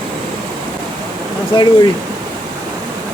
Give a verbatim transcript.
ആ സൈഡ് വഴി